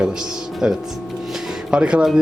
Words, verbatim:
arkadaşlar. Evet. Harikalar